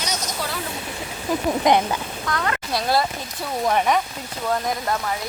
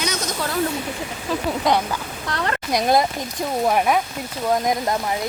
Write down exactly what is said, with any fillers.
വേണ്ട ഞങ്ങൾ തിരിച്ചു പോവാണ്. തിരിച്ചു പോകാൻ നേരം എന്താ മഴ